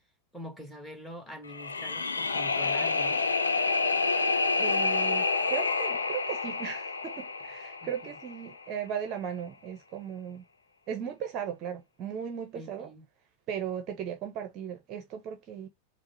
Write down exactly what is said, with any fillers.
Como que saberlo administrar o controlar, ¿no? Mm, creo que creo que sí. Creo que Ujú. sí, eh, va de la mano. Es como es muy pesado, claro, muy, muy pesado, Ujú. pero te quería compartir esto porque